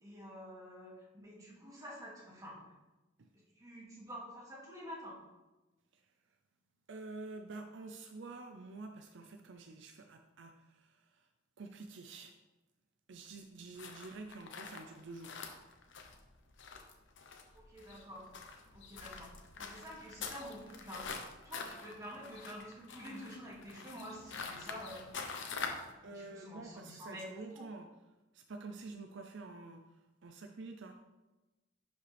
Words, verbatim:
Et heu, mais du coup, ça ça te enfin, tu tu dois refaire ça tous les matins? Heu, ben, en soi, moi, parce qu'en fait, comme j'ai les cheveux un un compliqués, je dis je dirais qu'en gros, ça me dure deux jours. OK, d'accord. OK, d'accord. Mais c'est ça qui est c'est ça mon truc, enfin, toi, tu peux te permettre de faire des trucs tous les deux jours avec tes cheveux. Moi, si je fais ça, heu, mes cheveux Heu, sont non, sont parce que ça s'en ça mêlent dure beaucoup. longtemps. C'est pas comme si je me coiffais en en cinq minutes, hein.